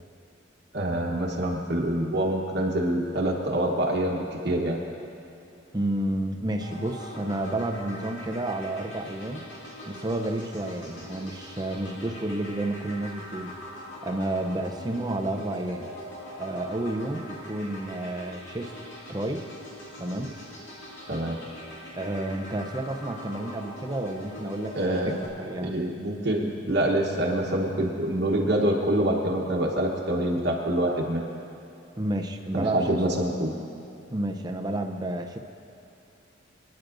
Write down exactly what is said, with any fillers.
آآ مثلًا في الأسبوع ممكن أنزل تلات أو أربع أيام بالكتير يعني. إمم، ماشي بُص، أنا بالعب بنظام كده على أربع أيام، بس هو غريب شوية يعني، أنا مش مش push pull leg زي ما كل الناس بتقول، أنا باقسّمه على أربع أيام، آآ أول يوم بيكون chest try تمام، تمام. آآ أنت سمعت أصلًا عن التمارين قبل كده والّا ممكن أقول لك الفكرة آآ بتاعتها؟ آآ ممكن لأ لسه، يعني مثلًا ممكن نقول الجدول كلّه وبعد كده ممكن أبقى أسألك في التمارين بتاع كل واحد منهم، ماشي، بالعب نحدد chest مثلًا كله. ماشي، أنا بالعب chest